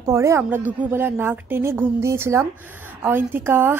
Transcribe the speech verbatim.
পরে আমরা দুপুরবেলা নাক টেনে ঘুম দিয়েছিলাম। অয়ন্তিকা